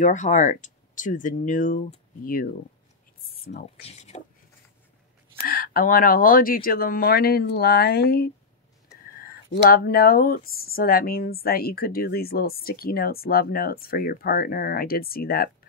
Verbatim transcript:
your heart to the new you. It's smoking. I want to hold you till the morning light. Love notes. So that means that you could do these little sticky notes, love notes for your partner. I did see that